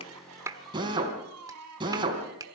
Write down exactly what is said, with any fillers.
(no speech)